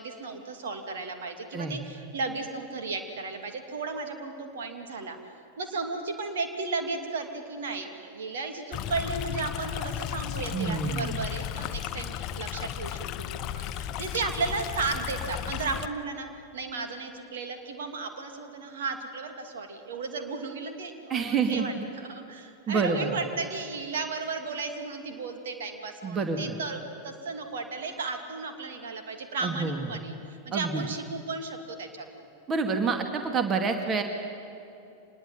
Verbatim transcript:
लगेच नव्हतं सॉल्व्ह करायला पाहिजे किंवा ते राइट. लगेच नव्हतं रिएक्ट करायला पाहिजे. थोडा माझ्याकडून तो पॉइंट झाला. मग समोरची पण व्यक्ती लगेच करते, की नाही हिला हिची चूक कळली म्हणजे आपण थोडंसं सांगूया तिला, "हे बरोबर आहे. तू नेक्स्ट टाईम लक्षात ठेवशील की नाही." म्हणजे ती आपल्याला साथ देतात. पण जर आपण म्हटलं ना, "नाही माझं नाही चुकलेलं" किंवा मग आपण असं म्हणतो ना, "हां, चुकलं बरं का, सॉरी." एवढं जर बोलून गेलं ते अ, हे वाटतं. आणि वाईट बरोबर. वाटतं, की हिला बरोबर बोलायचं म्हणून ती बोलते टाईमपास म्हणून. ते बरोबर. तर तसं नको वाटायला. एक आतून आपला निघाला पाहिजे अ, हो, प्रामाणिकपणे. म्हणजे आपण अगदी. शिकू पण शकतो त्याच्यातून. बरोबर. मग आता बघा बऱ्याच वेळा